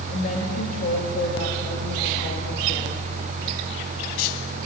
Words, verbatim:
and then control further up from the navel as well.